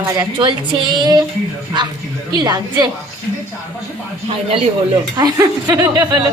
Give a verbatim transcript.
ভাজা চলছে, কি লাগছে, ফাইনালি হলো হলো